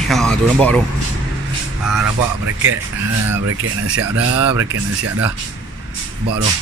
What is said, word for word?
Ha, tu nampak tu. Ha, nampak bracket. Ha, bracket nak siap dah, bracket nak siap dah. Nampak tu.